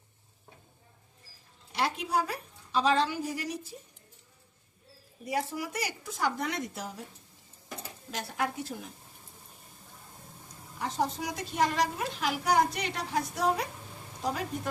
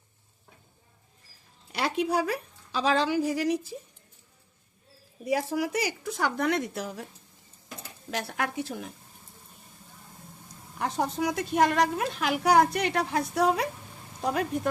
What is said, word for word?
একইভাবে আবার আমি ভেজে নিচ্ছি। দেওয়ার সময়তে একটু সাবধানে দিতে হবে, ব্যাস আর কিছু না। আর সব সময়তে খেয়াল রাখবেন হালকা আঁচে এটা ভাজতে হবে, তবে ভিতর